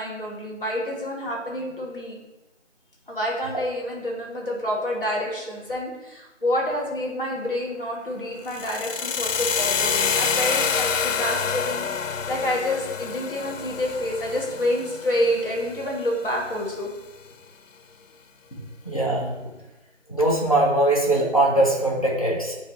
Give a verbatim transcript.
mind only. Why it is even happening to me? Why can't I even remember the proper directions? And what has made my brain not to read my directions also properly? I felt disaster. Like I just didn't even see their face. I just went straight. I didn't even look back also. Yeah, those memories will haunt us for decades.